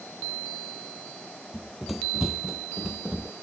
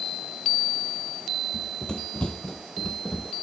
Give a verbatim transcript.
(no speech)